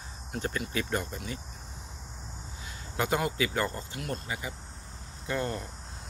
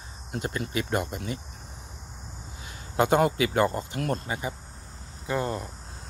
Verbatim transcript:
มันจะเป็นกลีบดอกแบบนี้เราต้องเอากลีบดอกออกทั้งหมดนะครับก็